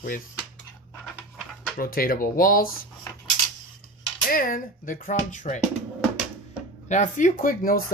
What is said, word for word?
with rotatable walls, and the crumb tray. Now, a few quick notes